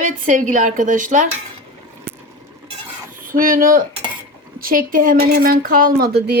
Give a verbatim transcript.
Evet sevgili arkadaşlar. Suyunu çekti, hemen hemen kalmadı diye